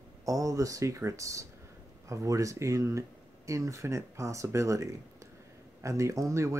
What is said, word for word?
all the secrets of what is in infinite possibility. And the only way